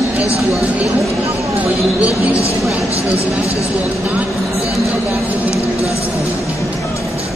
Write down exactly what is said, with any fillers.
As you are healed, or you will be scratched. Those scratches will not then go back to being re-wrestled.